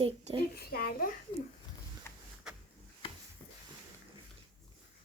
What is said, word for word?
Çekti. Üç geldi.